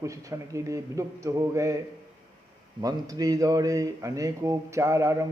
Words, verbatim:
कुछ क्षण के लिए विलुप्त हो गए। मंत्री दौड़े, अनेकों उपचार आरंभ